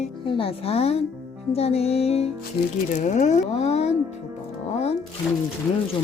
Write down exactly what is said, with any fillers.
한라산 한 잔에 들기름 두 번, 드물드물 좀